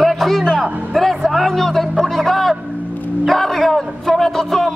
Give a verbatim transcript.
Regina, tres años de impunidad cargan sobre tus hombros.